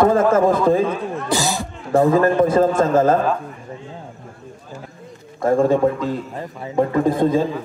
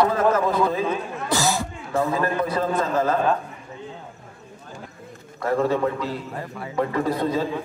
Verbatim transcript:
तो धक्का बसतोय दावजीने परिश्रम सांगायला काय करते बंटी बंटी डिसूजन